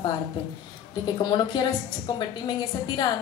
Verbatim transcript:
parte, de que como no quiero convertirme en ese tirano,